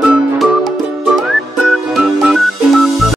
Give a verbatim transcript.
(no speech)